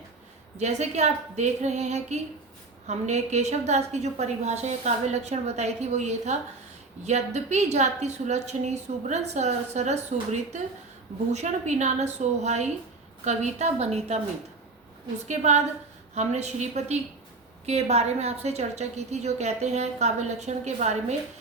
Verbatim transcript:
जैसे कि आप देख रहे हैं कि हमने केशव दास की जो परिभाषा या काव्य लक्षण बताई थी वो ये था, यद्यपि जाति सुलक्षणी सुब्रन सरस सुवृत भूषण पिनान सोहाई कविता बनीता मित। उसके बाद हमने श्रीपति के बारे में आपसे चर्चा की थी, जो कहते हैं काव्य लक्षण के बारे में